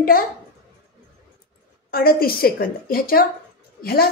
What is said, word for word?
मिनटं अडतीस सेकंद ह्याच्या ह्याला